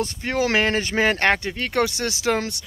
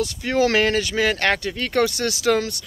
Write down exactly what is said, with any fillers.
fuel management, active ecosystems,